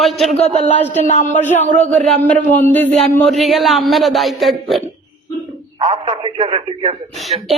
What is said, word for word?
কষ্টের কথা লাস্টে নাম্বার সংগ্রহ করে আম্মের ফোন দিছি, আমি মরে গেলে আম্মেরা দায়ী থাকবেন। আচ্ছা ঠিক আছে ঠিক আছে ঠিক আছে।